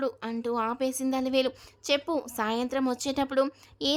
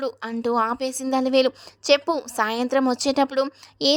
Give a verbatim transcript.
అంటూ ఆపేసింది అలివేలు. చెప్పు, సాయంత్రం వచ్చేటప్పుడు ఏ